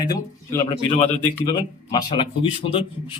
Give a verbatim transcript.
একদম সেগুলো আপনারা ভিডিওর মাধ্যমে দেখতে পাবেন। মাশাআল্লাহ খুবই সুন্দর।